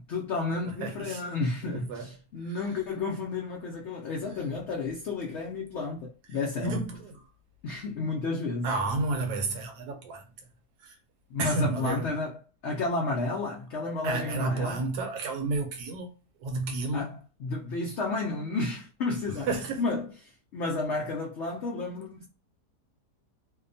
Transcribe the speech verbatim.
Totalmente diferente. Exato. Nunca confundir uma coisa com a outra. Exatamente, era isso. Tule creme e planta. E Bessel. depois. Muitas vezes. Não, não era best-seller, era planta. Mas a planta era aquela amarela? Aquela embalagem Era a amarela? planta, aquela de meio quilo, ou de quilo. Ah, de- de- isso também não, não precisa. Mas, mas a marca da planta, lembro-me